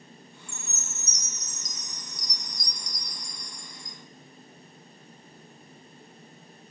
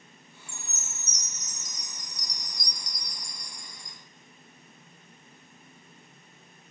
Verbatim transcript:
(no speech)